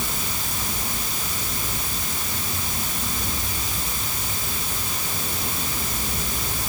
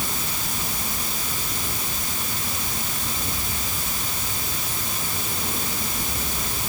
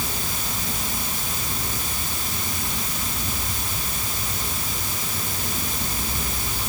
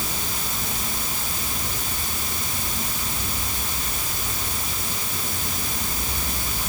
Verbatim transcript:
(no speech)